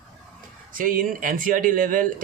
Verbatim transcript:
সেই in NCERT level